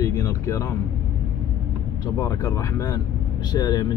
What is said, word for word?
مشاهدينا الكرام، تبارك الرحمن، شارع من